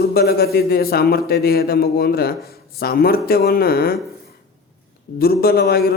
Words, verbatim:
ದುರ್ಬಲಗತಿ they ಸಾಮರ್ಥ್ಯ ದೇಹದ ಮಗು ಅಂದ್ರೆ ಸಾಮರ್ಥ್ಯವನ್ನು ದುರ್ಬಲವಾಗಿರೋ